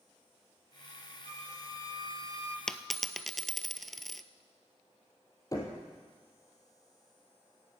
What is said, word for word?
(no speech)